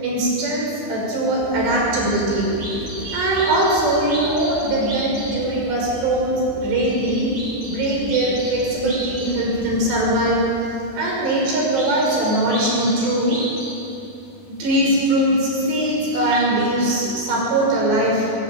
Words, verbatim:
instance uh, through adaptability. And also, you know, the death during a storm rarely break their flexibility, help them survive, and nature provides a nourishment through trees, fruits, seeds, and leaves support a life.